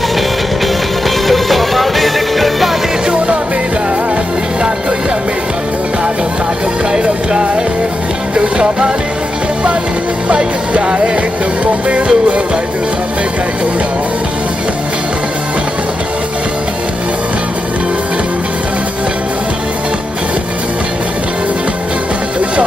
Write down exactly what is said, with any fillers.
ดูชอบมาดิมาดิไปกันใหญ่แต่คงไม่รู้อะไรจะทำให้ใครเขารอ